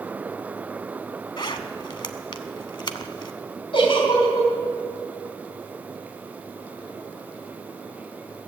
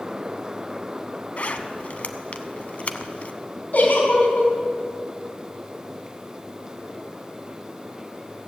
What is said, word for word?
(no speech)